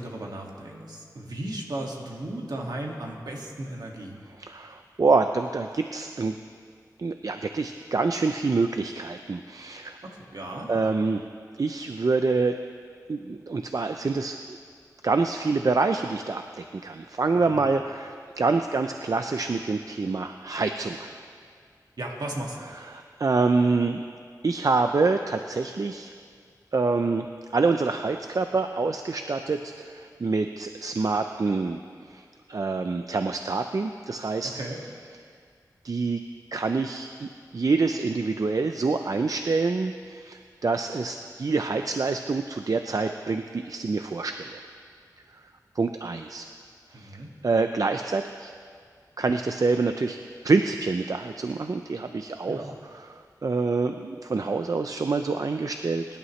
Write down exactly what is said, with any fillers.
darüber nachdenkst, wie sparst du daheim am besten Energie? Boah, da, da gibt es ja, wirklich ganz schön viele Möglichkeiten. Okay, ja. Ähm, ich würde, und zwar sind es ganz viele Bereiche, die ich da abdecken kann. Fangen wir mal ganz, ganz klassisch mit dem Thema Heizung. Ja, was machst du? Ähm, ich habe tatsächlich ähm, alle unsere Heizkörper ausgestattet mit smarten ähm, Thermostaten. Das heißt, okay. die kann ich jedes individuell so einstellen, dass es die Heizleistung zu der Zeit bringt, wie ich sie mir vorstelle. Punkt eins. Mhm. Äh, gleichzeitig kann ich dasselbe natürlich prinzipiell mit der Heizung machen. Die habe ich auch äh, von Haus aus schon mal so eingestellt.